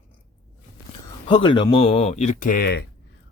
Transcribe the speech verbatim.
흙을 너무 이렇게